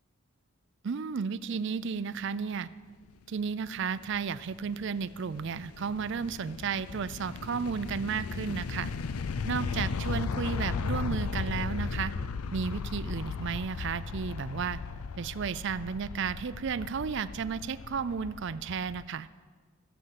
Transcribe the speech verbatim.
อืมวิธีนี้ดีนะคะเนี่ยทีนี้นะคะถ้าอยากให้เพื่อนๆในกลุ่มเนี่ยเขามาเริ่มสนใจตรวจสอบข้อมูลกันมากขึ้นนะคะนอกจากชวนคุยแบบร่วมมือกันแล้วนะคะมีวิธีอื่นอีกไหมนะคะที่แบบว่าจะช่วยสร้างบรรยากาศให้เพื่อนเขาอยากจะมาเช็คข้อมูลก่อนแชร์นะคะ